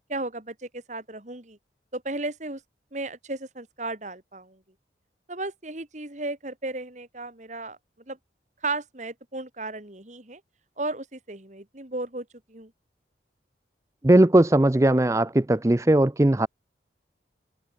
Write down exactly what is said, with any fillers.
क्या होगा बच्चे के साथ रहूँगी, तो पहले से उसमें अच्छे से संस्कार डाल पाऊँगी। तो बस यही चीज़ है घर पे रहने का मेरा मतलब ख़ास महत्वपूर्ण कारण यही है और उसी से ही मैं इतनी बोर हो चुकी हूँ। बिल्कुल समझ गया मैं आपकी तकलीफ़ें और किन